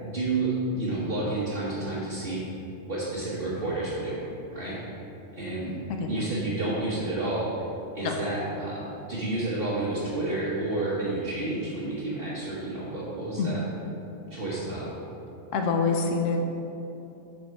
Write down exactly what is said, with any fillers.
do, you know, log in time to time to see what specific reporters are doing, right? And you Mhm. said you don't use it at all. Is No. that, uh did you use it at all when it was Twitter, or then you changed when it became X, or, you know, what what was that Mhm. choice about? I've always seen it.